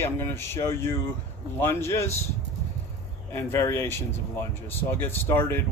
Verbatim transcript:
I'm going to show you lunges and variations of lunges. So I'll get started